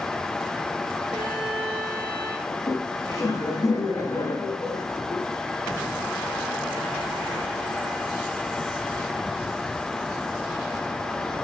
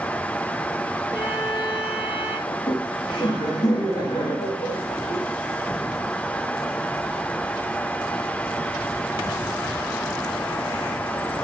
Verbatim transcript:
(no speech)